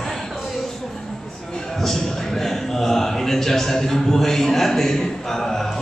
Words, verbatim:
Uh, in-adjust natin yung buhay natin para